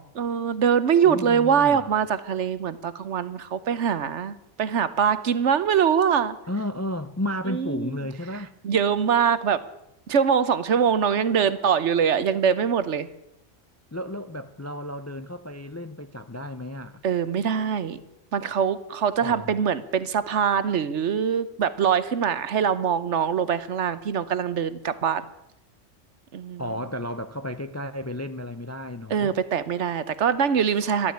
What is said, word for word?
เออเดินไม่หยุดเลยว่ายออกมาจากทะเลเหมือนตอนกลางวันเขาไปหาไปหาปลากินมั้งไม่รู้อ่ะเออเออมาอืเป็นฝูงเลยมใช่ปะเยอะมากแบบชั่วโมงสองชั่วโมงน้องยังเดินต่ออยู่เลยอ่ะยังเดินไม่หมดเลยแล้วแล้วแบบเราเราเดินเข้าไปเล่นไปจับได้ไหมอ่ะเออไม่ได้มันเขาเขาจะอ๋อทำเป็นเหมือนเป็นสะพานหรือแบบลอยขึ้นมาให้เรามองน้องลงไปข้างล่างที่น้องกำลังเดินกลับบ้านอือ๋อแต่มเราแบบเข้าไปใกล้ๆไปเล่นไปอะไรไม่ได้เนาะ เออไปแตะไม่ได้แต่ก็นั่งอยู่ริมชายหาด